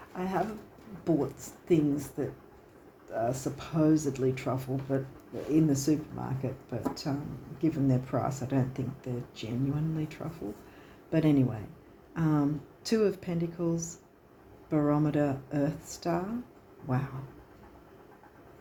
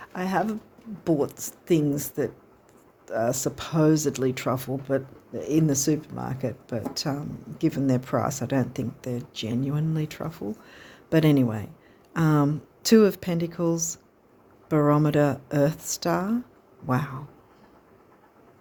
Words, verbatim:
I have bought things that are supposedly truffle, but in the supermarket, but um, given their price, I don't think they're genuinely truffle. But anyway, um, Two of Pentacles, Barometer, Earth Star. Wow.